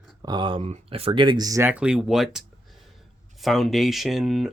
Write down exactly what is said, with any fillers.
Um, I forget exactly what foundation